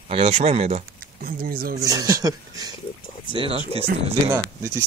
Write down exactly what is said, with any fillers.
A ga daš meni medo? Ne, da mi zaugadaš. Ne, no, ti ste. Ne, ne, ti